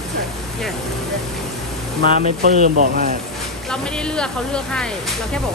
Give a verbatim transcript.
Yeah. มาไม่ปลื้มบอกให้เราไม่ได้เลือกเขาเลือกให้เราแค่บอก